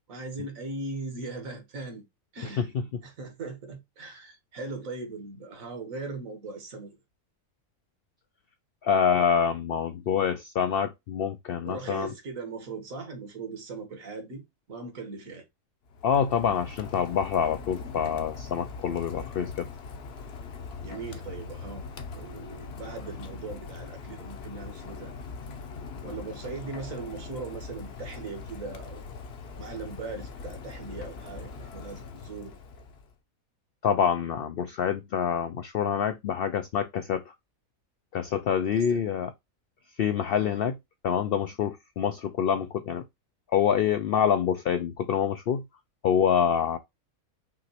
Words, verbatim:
وعايزين أي زيادات تاني. حلو. طيب ال- ها وغير موضوع السمك، آه موضوع السمك ممكن مثلا. رخيص كده المفروض، صح؟ المفروض السمك والحياة دي ما مكلف يعني. اه طبعا عشان انت على البحر على طول فالسمك كله بيبقى رخيص جدا. جميل. طيب ها، وبعد الموضوع بتاع الأكل ده ممكن نعمل شنو تاني؟ ولا بورسعيد دي مثلا مشهورة مثلا بتحلية كده، أو معلم بارز بتاع تحلية أو حاجة ولازم تزور؟ طبعا بورسعيد آه، مشهورة هناك بحاجة اسمها الكاساتا. الكاساتا دي كستة. آه، في محل هناك تمام، ده مشهور في مصر كلها من كتر يعني. هو ايه معلم بورسعيد من كتر ما هو مشهور. هو